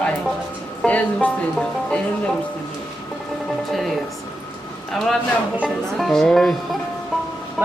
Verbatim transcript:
El gusteño, el gusteño. Cheers. Ahora le vamos a